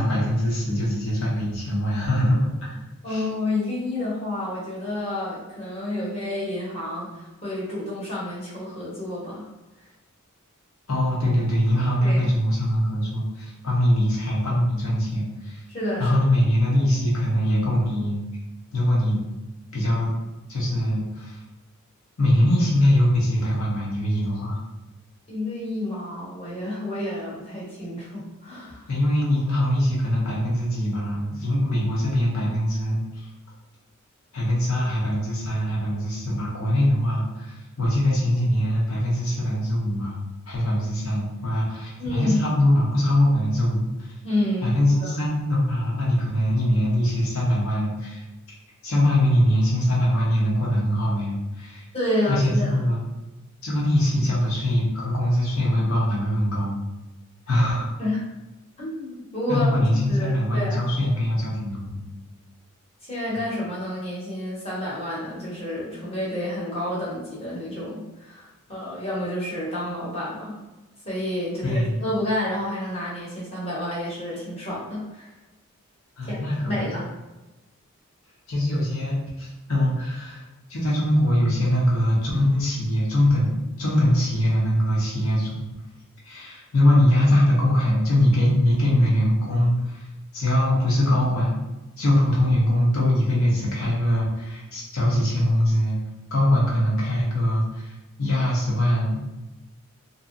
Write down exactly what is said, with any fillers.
百分之十就直接赚个一千万。呃，一个亿的话，我觉得可能有些银行会主动上门求合作吧。哦，对对对，银行都会对，主动上门合作，帮你理财，帮你赚钱，是的，然后你是的。每年的利息可能也够你，如果你比较就是每年利息应该有个几百万吧，一个亿的话。一个亿吗？我也我也不太清楚。对，因为银行利息可能百分之几吧，英美国这边百分之百分之二还百分之三还百分之四吧，国内的话，我记得前几年百分之四百分之五吧，还是百分之三，我反正嗯差不多吧，不超过百分之五。百嗯，分之是的。三的话，那你可能一年利息三百万，相当于你年薪三百万，你也能过得很好嘞。对呀，而且对呀。这个这个利息交的税和工资税，我也不知道哪个更高。不过那如果年薪三百万，是对，交税应该要交挺多。现在干什么能年薪三百万呢？就是除非得很高等级的那种，呃，要么就是当老板吧。所以就是什对，么都不干，然后还能拿年薪三百万，也是挺爽的。啊，天呐，那可不是。美了。其实有些，嗯，就在中国有些那个中企业、中等中等企业的那个企业主，如果你压榨的够狠，就你给你给你的员工，只要不是高管，就普通员工都一个月只开个小几千工资，高管可能开个一二十万，